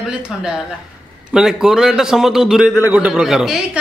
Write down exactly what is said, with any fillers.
बोले थंडा हला माने कोरोना टा समत दूरे देला गोटे प्रकार